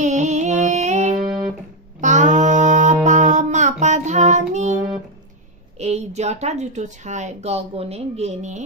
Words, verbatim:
পা পা মা পা ধা নি। এই জটা জুটো ছায় গগনে গেনে